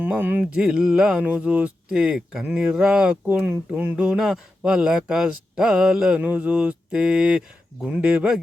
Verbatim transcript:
ఖమ్మం జిల్లాను చూస్తే కన్నీరాకుంటుండునా వాళ్ళ కష్టాలను చూస్తే గుండె